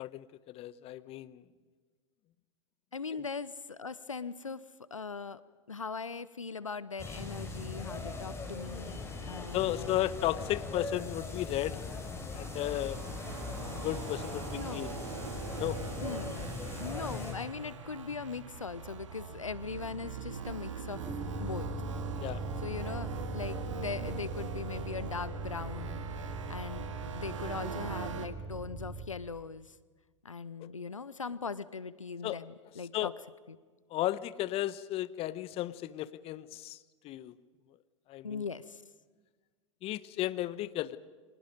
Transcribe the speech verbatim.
certain cricketers. I mean, I mean, in there's a sense of uh, how I feel about their energy, how they talk to me, so and so a toxic person would be red, and a good person would be no. green. No. Hmm. No, I mean, it could be a mix also because everyone is just a mix of both. Yeah. So, you know, like they, they could be maybe a dark brown and they could also have like tones of yellows and, you know, some positivity in them, So like so toxic people. all the colors uh, carry some significance to you. I mean, Yes. each and every color.